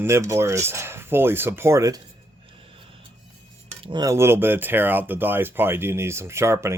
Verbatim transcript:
Nibbler is fully supported. A little bit of tear out the dies, probably do need some sharpening.